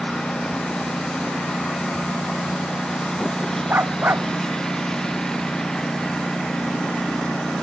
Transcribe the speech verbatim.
(no speech)